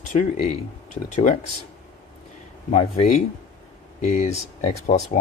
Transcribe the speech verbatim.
two e to the two x. My v is x plus one